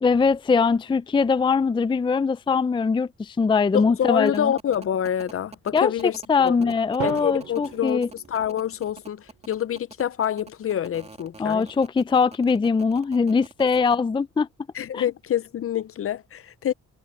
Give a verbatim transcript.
Evet, yani Türkiye'de var mıdır bilmiyorum da sanmıyorum. Yurt dışındaydı Do- Zorlu'da muhtemelen. oluyor bu arada. Bakabilirsin Gerçekten mi? ona. Yani Harry Aa, Potter çok iyi. olsun, Star Wars olsun. Yılda bir iki defa yapılıyor öyle Aa, etkinlikler. çok iyi, takip edeyim bunu. Listeye yazdım. Kesinlikle.